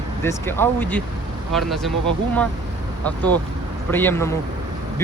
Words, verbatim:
диски Audi, гарна зимова гума, авто в приємному